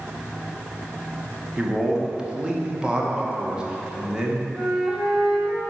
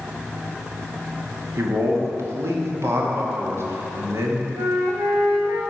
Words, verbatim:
He rolled completely bottom upwards, and then